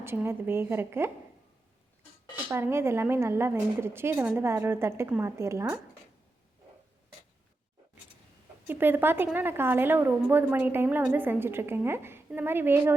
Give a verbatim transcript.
வச்சுங்க இது வேகறதுக்கு. பாருங்கள் இது எல்லாமே நல்லா வெந்துருச்சு. இதை வந்து வேற ஒரு தட்டுக்கு மாற்றிடலாம். இப்போ இது பார்த்திங்கன்னா நான் காலையில் ஒரு ஒம்பது மணி டைமில் வந்து செஞ்சிட்ருக்கேங்க. இந்த மாதிரி வேக